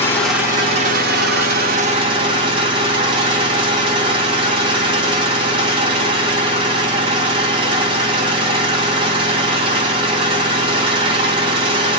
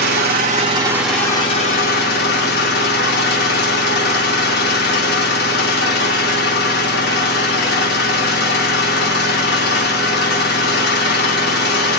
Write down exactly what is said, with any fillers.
(no speech)